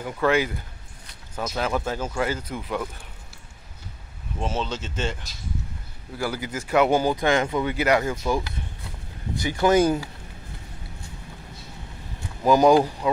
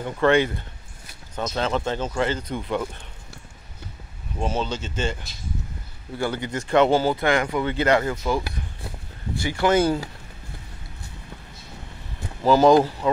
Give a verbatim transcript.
I'm crazy. Sometimes I think I'm crazy too, folks. One more look at that. We're gonna look at this car one more time before we get out of here, folks. She clean. One more.